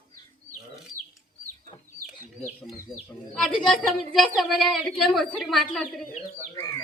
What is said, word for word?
అది చేస్తాం ఇది చేస్తామని అడిగేమో సరి మాట్లాడుతుంది.